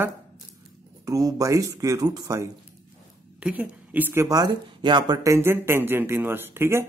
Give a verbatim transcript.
Two by square root five. ठीक है, इसके बाद यहाँ पर टेंजेंट टेंजेंट इनवर्स। ठीक है,